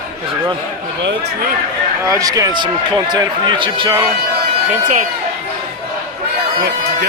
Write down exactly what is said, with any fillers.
How's it going? Not bad, yeah. Uh, just getting some content for the YouTube channel. Content? What, did you get